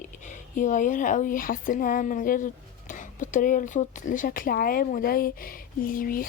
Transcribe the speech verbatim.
يغيرها او يحسنها من غير بطارية لصوت لشكل عام، وده اللي